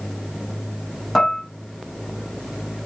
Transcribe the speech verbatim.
(no speech)